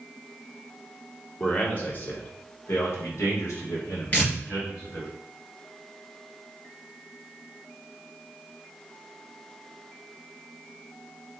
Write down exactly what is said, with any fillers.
Whereas, I said, they ought to be dangerous to their enemies and judges of their